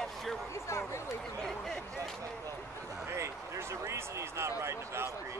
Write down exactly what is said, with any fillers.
Sure, he's not really. Hey, there's a reason he's not riding a Valkyrie.